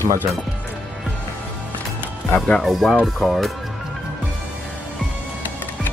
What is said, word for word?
My turn. I've got a wild card.